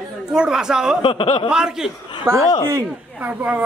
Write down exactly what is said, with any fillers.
code भाषा हो parking parking